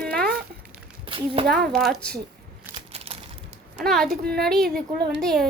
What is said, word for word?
இதுதான் வாட்ச். ஆனால் அதுக்கு முன்னாடி இதுக்குள்ளே வந்து